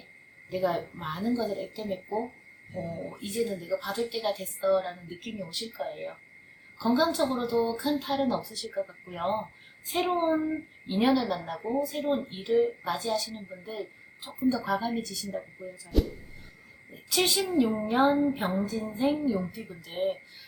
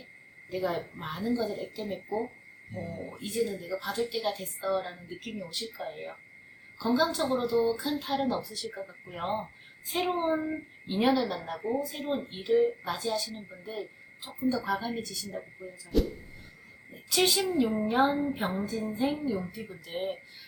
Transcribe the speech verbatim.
내가 많은 것을 액땜했고 음. 어, 이제는 내가 받을 때가 됐어 라는 느낌이 오실 거예요. 건강적으로도 큰 탈은 없으실 것 같고요. 새로운 인연을 만나고 새로운 일을 맞이하시는 분들 조금 더 과감해지신다고 보여져요. 칠십육 년 병진생 용띠분들,